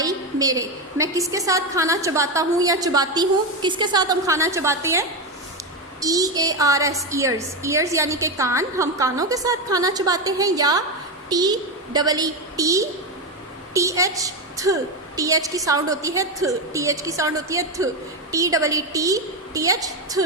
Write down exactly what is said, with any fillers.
मेरे। मैं किसके साथ खाना चबाता हूँ या चबाती हूँ? किसके साथ हम खाना चबाते हैं? ई A R S, years. Years यानी कि कान, हम कानों के साथ खाना चबाते हैं। या T double E T T H थ, टी एच की साउंड होती है थ, टी एच की साउंड होती है थ, T double E T T H थ।